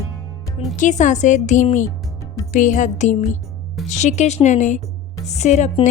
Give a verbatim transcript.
उनकी सांसें धीमी, बेहद धीमी। श्री कृष्ण ने सिर अपने